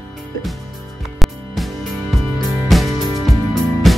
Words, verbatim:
(no speech)